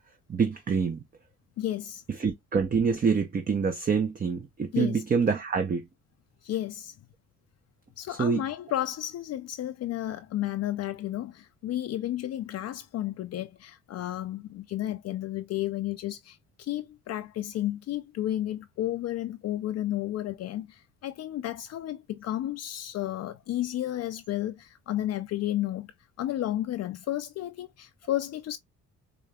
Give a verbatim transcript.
Big dream. Yes, If we continuously repeating the same thing, it will yes, become the habit. yes. So So our y- mind processes itself in a, a manner that you know we eventually grasp onto it. Um, you know, at the end of the day, when you just keep practicing, keep doing it over and over and over again, I think that's how it becomes uh, easier as well on an everyday note, on the longer run. Firstly, I think firstly to